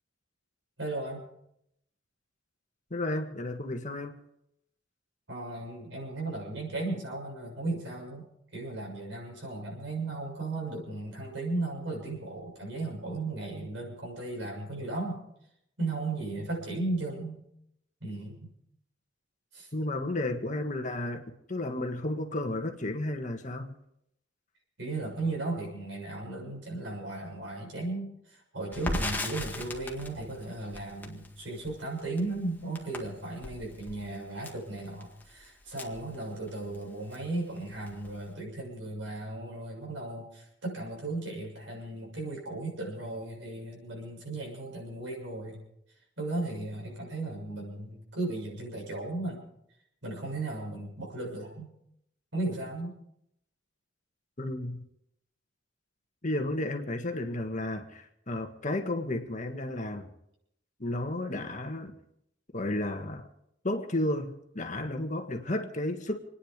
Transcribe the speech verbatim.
Hello anh. Hello em, dạo này công việc sao em? Ờ, em thấy bắt đầu chán chán làm sao anh ơi, không biết sao nữa. Kiểu là làm vài năm xong rồi cảm thấy nó không có được thăng tiến, nó không có được tiến bộ, cảm giác là mỗi ngày lên công ty làm có nhiêu đó, nó không có gì phát triển hết trơn. Ừ. Nhưng mà vấn đề của em là tức là mình không có cơ hội phát triển hay là sao? Kiểu như là có nhiêu đó thì ngày nào cũng lên chẳng làm hoài làm hoài chán. Hồi trước thì lúc mà chưa quen á, thì có thể là làm xuyên suốt tám tiếng á, có khi là phải mang việc về nhà và áp lực này nọ. Xong rồi bắt đầu từ từ bộ máy vận hành rồi tuyển thêm người vào rồi bắt đầu tất cả mọi thứ chạy thành một cái quy củ nhất định rồi thì mình sẽ nhàn hơn tại mình quen rồi. Lúc đó thì em cảm thấy là mình cứ bị dậm chân tại chỗ mà mình không thể nào mình bật lên được, không biết làm sao. Ừ. Bây giờ vấn đề em phải xác định rằng là ờ, cái công việc mà em đang làm nó đã gọi là tốt chưa, đã đóng góp được hết cái sức